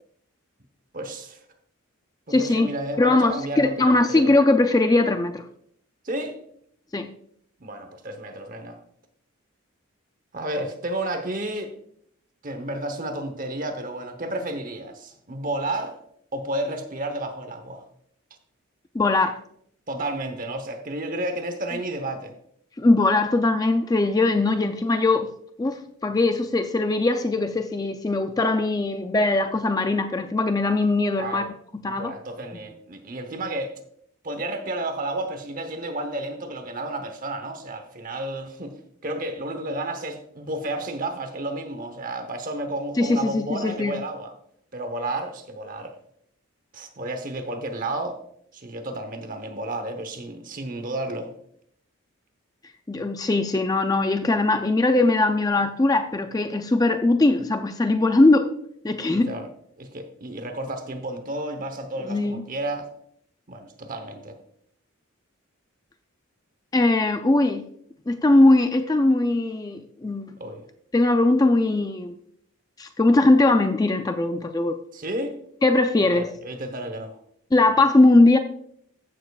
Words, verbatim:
Pues, sí, sí, mira, pero vamos, que, aún así creo que preferiría tres metros. ¿Sí? Sí. Bueno, pues tres metros, venga. A ver, tengo una aquí que en verdad es una tontería, pero bueno, ¿qué preferirías? ¿Volar o poder respirar debajo del agua? Volar. Totalmente, ¿no? O sea, creo, yo creo que en esta no hay ni debate. Volar totalmente, yo no, y encima yo, uff, ¿para qué? Eso se serviría si yo qué sé, si, si me gustara a mí ver las cosas marinas, pero encima que me da a mí miedo el mar, no me gusta nada. Bueno, entonces, ni, y encima que podría respirar debajo del agua, pero seguirías yendo igual de lento que lo que nada una persona, ¿no? O sea, al final, creo que lo único que ganas es bucear sin gafas, que es lo mismo, o sea, para eso me pongo sí, sí, una sí, bombona sí, sí, y me voy al agua. Pero volar, es que volar, pff, podrías ir de cualquier lado. Sí, yo totalmente también volar, ¿eh? Pero sin, sin dudarlo. Yo, sí, sí, no, no, y es que además, y mira que me da miedo las alturas, pero es que es súper útil, o sea, puedes salir volando. Es que... Claro, es que, y recortas tiempo en todo, y vas a todos lados sí. como quieras. Bueno, es totalmente. Eh, uy, esta es muy, esta es muy... Uy. Tengo una pregunta muy... que mucha gente va a mentir en esta pregunta, seguro. ¿Sí? ¿Qué prefieres? Voy a intentar que no. ¿La paz mundial